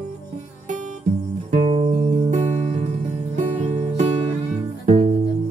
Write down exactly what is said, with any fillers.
(no speech)